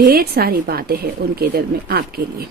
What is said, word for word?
ढेर सारी बातें हैं उनके दिल में आपके लिए।